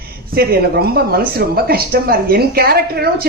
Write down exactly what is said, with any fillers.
சரி, எனக்கு ரொம்ப மனசு ரொம்ப கஷ்டமா இருக்கு. என் கேரக்டரும்